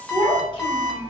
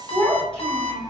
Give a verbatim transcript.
Your turn.